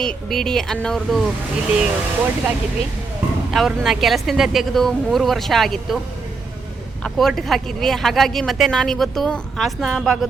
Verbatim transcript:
B D ಅನ್ನೋರ್ದು ಇಲ್ಲಿ ಕೋರ್ಟ್ಗೆ ಹಾಕಿದ್ವಿ. ಅವ್ರನ್ನ ಕೆಲಸದಿಂದ ತೆಗೆದು ಮೂರು ವರ್ಷ ಆಗಿತ್ತು. ಆ ಕೋರ್ಟ್ಗೆ ಹಾಕಿದ್ವಿ. ಹಾಗಾಗಿ ಮತ್ತು ನಾನಿವತ್ತು ಹಾಸನ ಭಾಗದ